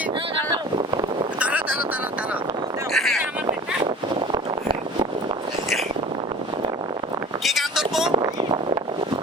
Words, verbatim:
দাঁড়া দাঁড়া দাঁড়া দাঁড়া কি গান ধরবো?